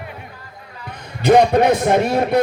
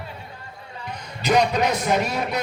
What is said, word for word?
जो अपने शरीर को